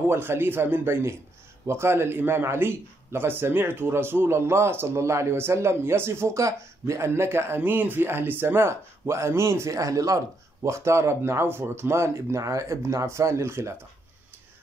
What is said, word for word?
هو الخليفة من بينهم. وقال الإمام علي: لقد سمعت رسول الله صلى الله عليه وسلم يصفك بأنك أمين في أهل السماء وأمين في أهل الأرض. واختار ابن عوف عثمان ابن عفان للخلافة.